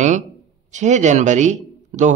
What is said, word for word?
छह जनवरी दो